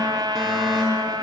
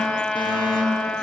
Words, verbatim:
(no speech)